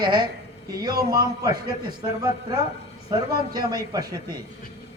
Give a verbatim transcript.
है कि यो मां पश्यति सर्वत्र सर्वं च मयि पश्यति।